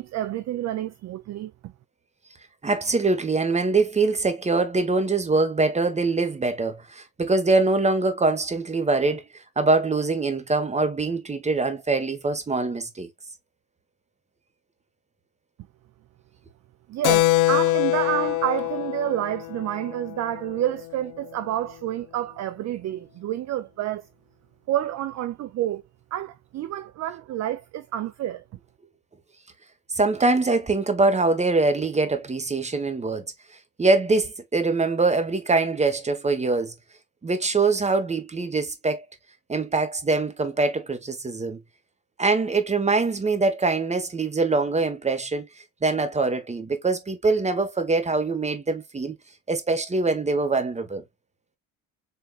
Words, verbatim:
keeps everything running smoothly. Absolutely. And when they feel secure, they don't just work better, they live better because they are no longer constantly worried about losing income or being treated unfairly for small mistakes. Yes, and in the end, I think their lives remind us that real strength is about showing up every day, doing your best, hold on onto hope, and even when life is unfair. Sometimes I think about how they rarely get appreciation in words, yet they s- remember every kind gesture for years, which shows how deeply respect impacts them compared to criticism. And it reminds me that kindness leaves a longer impression than authority because people never forget how you made them feel, especially when they were vulnerable.